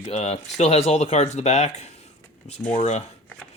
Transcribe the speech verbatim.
Uh, still has all the cards in the back. Some more uh,